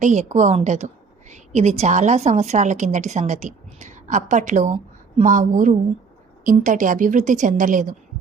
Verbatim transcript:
కంటే ఎక్కువ ఉండదు. ఇది చాలా సంవత్సరాల కిందటి సంగతి. అప్పట్లో మా ఊరు ఇంతటి అభివృద్ధి చెందలేదు.